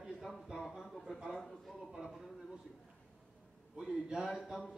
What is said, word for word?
aquí estamos trabajando, preparando todo para poner un negocio. Oye, ya estamos